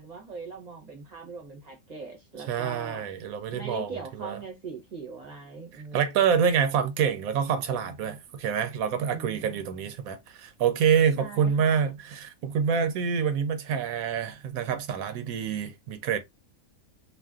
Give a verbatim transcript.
ว่าเฮ้ยเรามองเป็นภาพรวมเป็นแพ็กเกจแล้วก็ใช่เราไม่ได้ไม่มอได้งเกี่ยวที่ข้องว่ากับสีผิวอะไรอืมคาแรคเตอร์ด้วยไงความเก่งแล้วก็ความฉลาดด้วยโอเคไหมเราก็อ อื กรีกันอยู่ตรงมนี้ใช่ไหมโอเคขอใช่บคุณมาค่ะกขอบคุณมากที่วันนี้มาแชร์นะครับสาระดีๆมีเกร็ด